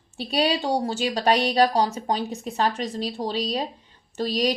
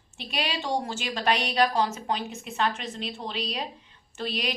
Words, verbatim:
ठीक है, तो मुझे बताइएगा कौन से पॉइंट किसके साथ रेजोनेट हो रही है। तो ये